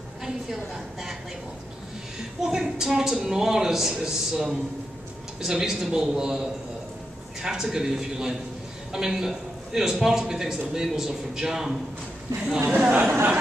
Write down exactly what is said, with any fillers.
How do you feel about that label? Well, I think tartan noir is is, um, is a reasonable uh, category, if you like. I mean, you know, it's part of me thinks that labels are for jam. Um,